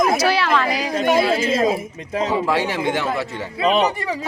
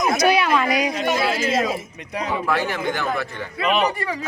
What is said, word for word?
追ရမှာလေဘိုင်းနဲ့မိသားကိုသွားကြည့်လိုက်